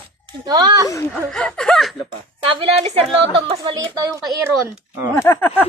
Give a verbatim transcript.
Oh. Sabi lang ni Sir Lotong, mas maliit daw yung kay Aaron. Oh.